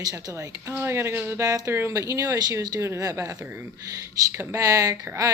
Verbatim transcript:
I just have to like, oh, I gotta go to the bathroom. But you knew what she was doing in that bathroom. She'd come back, her eyes